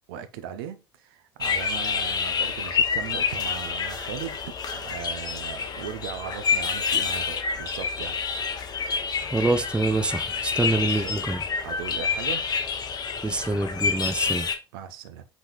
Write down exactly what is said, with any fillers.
وأكد عليه، على أنا برضه نسيت كام نقطة مع مع خالد. آه وارجع وعرفني عملت إيه معاه بالظبط يعني. خلاص تمام يا صاحبي، استنى مني المكالمة. هتقول أي حاجة؟ لسه يا كبير، مع السلامة. مع السلامة.